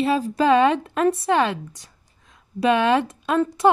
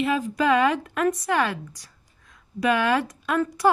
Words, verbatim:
We have bad and sad, bad and tough.